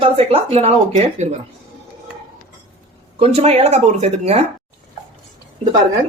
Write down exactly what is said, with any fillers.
சேர்க்கலாம், இல்லைனாலும் ஓகே. கொஞ்சமா ஏலக்காய் பவுடர் சேர்த்துக்குங்க. இது பாருங்க,